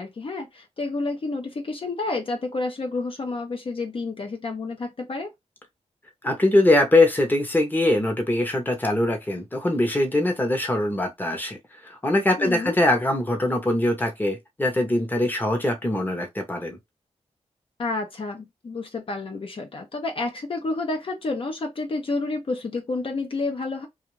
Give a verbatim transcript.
আরকি, হ্যাঁ? তো এগুলা কি নোটিফিকেশন দেয় যাতে করে আসলে গ্রহ সমাবেশের যে দিনটা সেটা মনে থাকতে পারে? আপনি যদি অ্যাপের সেটিংসে গিয়ে নোটিফিকেশনটা চালু রাখেন, তখন বিশেষ দিনে তাদের স্মরণ বার্তা আসে। অনেক অ্যাপে হুম। দেখা যায় আগাম ঘটনাপঞ্জিও থাকে, যাতে দিন তারিখ সহজে আপনি মনে রাখতে পারেন। আচ্ছা, বুঝতে পারলাম বিষয়টা। তবে একসাথে গ্রহ দেখার জন্য সবচাইতে জরুরি প্রস্তুতি কোনটা নিলে ভালো হয়?